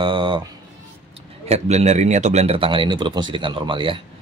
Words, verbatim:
uh, head blender ini atau blender tangan ini berfungsi dengan normal ya.